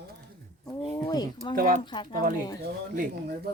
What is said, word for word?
โอ้ยว่างามค่ะแต่ว่าเลขเลข